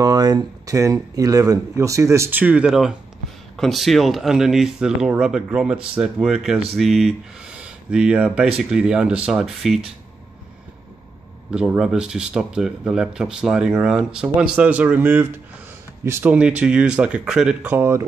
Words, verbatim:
nine, ten, eleven. You'll see there's two that are concealed underneath the little rubber grommets that work as the the uh, basically the underside feet, little rubbers to stop the, the laptop sliding around. So once those are removed, you still need to use like a credit card